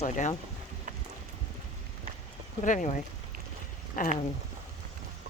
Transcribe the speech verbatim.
slow down. But anyway, um,